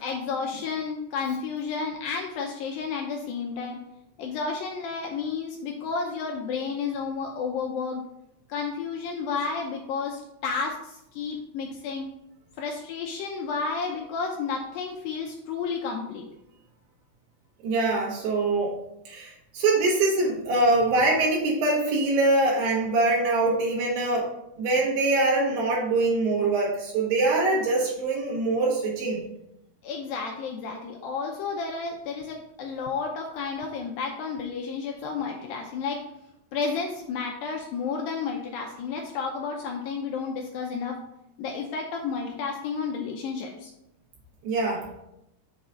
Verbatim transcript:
exhaustion, confusion, and frustration at the same time. Exhaustion le- means because your brain is over- overworked. Confusion, why? Because tasks keep mixing. Frustration, why? Because nothing feels truly complete. Yeah, so so this is uh, why many people feel uh, and burn out even uh, when they are not doing more work. So they are uh, just doing more switching. Exactly, exactly. Also, there are there is a, a lot of kind of impact on relationships of multitasking. Like presence matters more than multitasking. Let's talk about something we don't discuss enough: the effect of multitasking on relationships. Yeah.